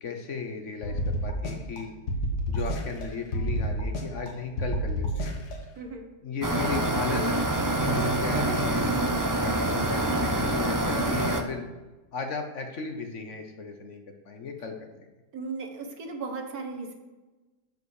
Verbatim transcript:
कैसे रियलाइज़ कर पाती हैं कि जो आपके अंदर ये फीलिंग आ रही है कि आज नहीं कल कर लेते हैं, हुँ, हुँ। ये फीलिंग आलस की जो है या फिर आज आप एक्चुअली बिज़ी हैं इस वज़ह से नहीं कर पाएँगे, कल कर लेंगे? न उसके तो बहुत सारे रीज़न